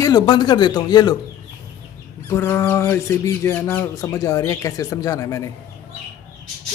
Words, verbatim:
ये लो बंद कर देता हूँ, ये लो। बड़ा इसे भी जो है ना समझ आ रही है कैसे समझाना है मैंने।